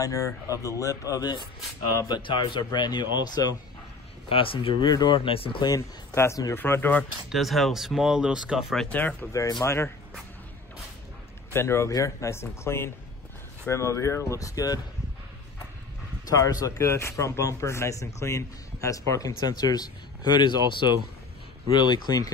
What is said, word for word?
liner of the lip of it, uh, but tires are brand new also. Passenger rear door, nice and clean. Passenger front door does have a small little scuff right there, but very minor. Fender over here, nice and clean. Rim over here looks good. Tires look good. Front bumper, nice and clean. Has parking sensors. Hood is also really clean.